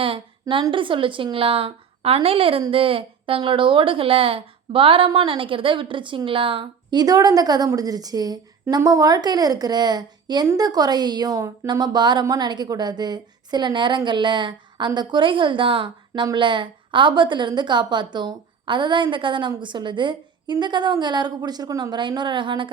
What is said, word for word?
நன்றி சொல்லுச்சிங்களா? அணையிலிருந்து தங்களோட ஓடுகளை பாரமாக நினைக்கிறத விட்டுருச்சிங்களா? இதோட இந்த கதை முடிஞ்சிருச்சு. நம்ம வாழ்க்கையில் இருக்கிற எந்த குறையையும் நம்ம பாரமாக நினைக்கக்கூடாது. சில நேரங்களில் அந்த குறைகள் தான் நம்மளை ஆபத்துலேருந்து காப்பாற்றும். அதை தான் இந்த கதை நமக்கு சொல்லுது. இந்த கதை உங்கள் எல்லாருக்கும் பிடிச்சிருக்கும் நம்புகிறேன். இன்னொரு அழகான